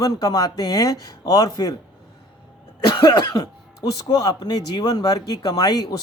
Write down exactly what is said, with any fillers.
जीवन कमाते हैं और फिर उसको अपने जीवन भर की कमाई उस